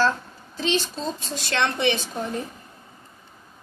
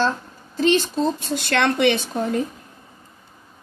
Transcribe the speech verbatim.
Three scoops shampoo వేసుకోవాలి.